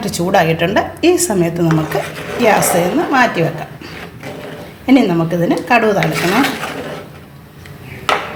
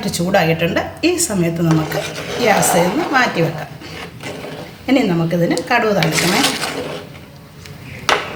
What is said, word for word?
ചൂടായിട്ടുണ്ട്. ഈ സമയത്ത് നമുക്ക് ഗ്യാസിൽ നിന്ന് മാറ്റി വെക്കാം. ഇനി നമുക്കിതിന് കടുക് താളിക്കണം.